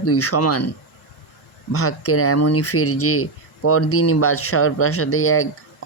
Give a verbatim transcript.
দুই সমান ভাগ্যের এমনই ফের যে পরদিনই বাদশাহর প্রাসাদে এক